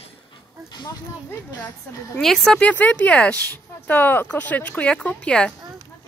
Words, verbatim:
Można wybrać sobie. Niech sobie wybierz. To koszyczku, ja kupię.